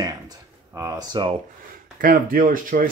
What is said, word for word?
Uh, so kind of dealer's choice.